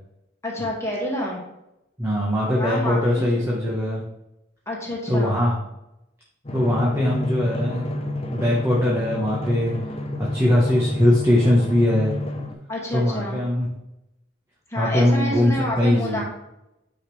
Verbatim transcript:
अच्छा, केरला। हाँ वहाँ पे हाँ बैक वहाँ पे वाटर्स है, भी। ये सब जगह। अच्छा तो अच्छा। वहाँ तो वहाँ पे हम जो है, बैक वाटर है वहाँ पे, अच्छी खासी हिल स्टेशंस भी है। अच्छा तो वहाँ अच्छा। पे हम वहाँ हाँ पे ऐसा हम मैंने घूम सुना है वहाँ सकते पे हैं इजीली। मोदा